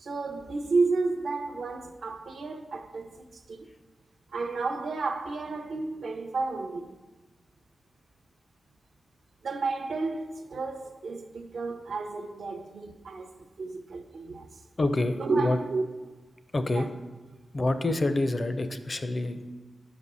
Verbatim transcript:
So diseases that once appeared at the sixty and now they appear at in twenty-five only. The mental stress is become as deadly as the physical illness. Okay, what? Human, Okay, yeah. what you said is right, especially